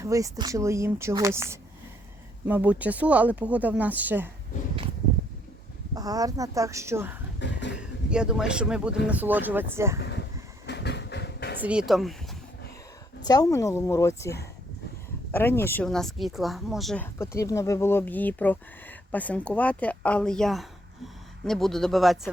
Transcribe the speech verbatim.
вистачило їм чогось, мабуть, часу, але погода в нас ще гарна, так що я думаю, що ми будемо насолоджуватися цвітом. Ця у минулому році раніше у нас квітла, може потрібно би було б її пропасинкувати, але я не буду добиватися